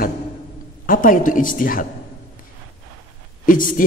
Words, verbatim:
Apa itu ijtihad? Ijtihad